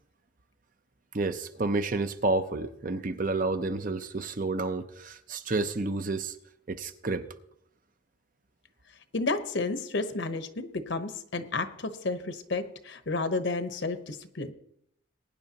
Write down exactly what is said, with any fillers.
Yes, permission is powerful. When people allow themselves to slow down, stress loses its grip. In that sense, stress management becomes an act of self respect rather than self discipline.